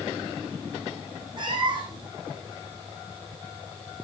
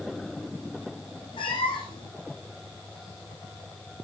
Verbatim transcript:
(no speech)